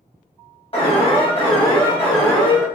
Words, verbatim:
(no speech)